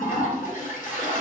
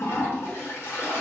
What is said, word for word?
(no speech)